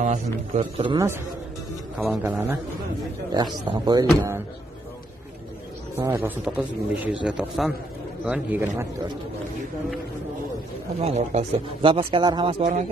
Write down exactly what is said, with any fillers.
Hamasini ko'rib turibmiz. Qalankalarni yaxshisidan qo'yilgan. to'qson to'qqiz ming besh yuz to'qson o'n yigirma to'rt. Mana orqasi. Zapaskalar hammasi bormi?